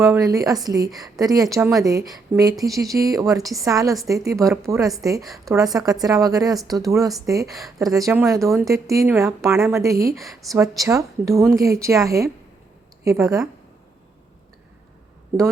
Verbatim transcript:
वळवलेली असली तरी याच्यामध्ये मेथीची जी वरची साल असते ती भरपूर असते, थोडासा कचरा वगैरे असतो, धूळ असते, तर त्याच्यामुळे दोन ते तीन वेळा पाण्यामध्ये ही स्वच्छ धुवून घ्यायची आहे। हे बघा,